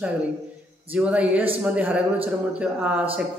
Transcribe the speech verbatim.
ಆಗಲಿ ಜೀವದ ಯಶಸ್ಸು ಮಂದಿ ಹರಗಳು ಚರ ಮಾಡ್ತೇವೆ ಆ ಶಕ್ತಿ